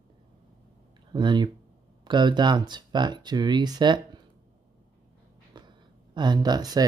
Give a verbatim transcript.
and then you go down to factory reset, and that's it.